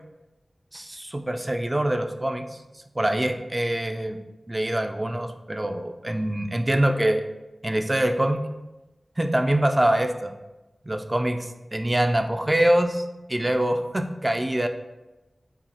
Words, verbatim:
súper seguidor de los cómics. Por ahí he, he leído algunos, pero en- entiendo que en la historia del cómic también pasaba esto. Los cómics tenían apogeos y luego caídas.